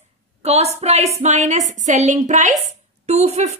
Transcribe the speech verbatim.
Cost price minus selling price two hundred fifty